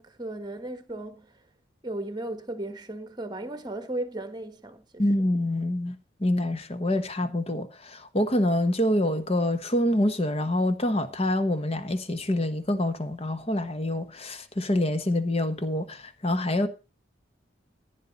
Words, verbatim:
可能那种友谊没有特别深刻吧，因为小的时候也比较内向，其实。嗯，应该是，我也差不多。我可能就有一个初中同学，然后正好他我们俩一起去了一个高中，然后后来又就是联系的比较多，然后还有